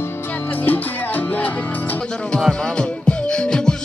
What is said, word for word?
Подарував.